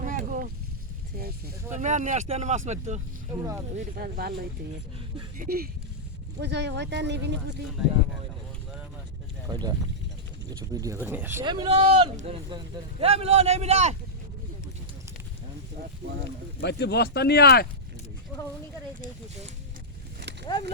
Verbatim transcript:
নিয়ে আসতেন মাছ মারতো ভালো হইতো ওই যে হয়তো নিবি নি পুটি কয়টা একটু ভিডিও করে নিয়ে আসি এ মিলন এ মিলন এই বিদায় বাইতে বস্তা নিয়ে আয় উনি করে দেই দিতে